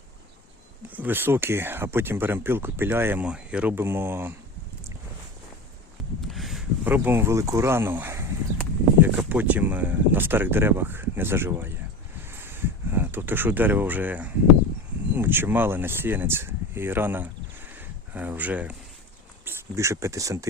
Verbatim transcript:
високі, а потім беремо пилку, пиляємо і робимо, робимо велику рану, яка потім на старих деревах не заживає. Тобто, якщо дерево вже ну, чимало, насіянець, і рана вже більше п'яти сантиметрів,